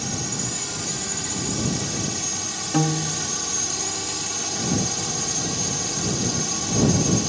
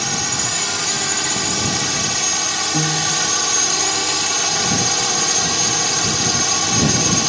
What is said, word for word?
(no speech)